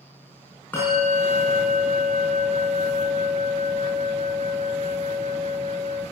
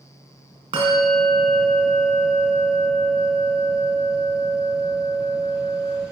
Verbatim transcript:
(no speech)